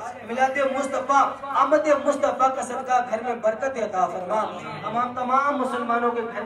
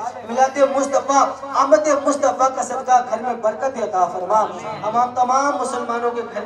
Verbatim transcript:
मिलादे मुस्तफा आमद मुस्तफा का सदका घर में बरकत अता फरमा। हम तमाम मुसलमानों के घर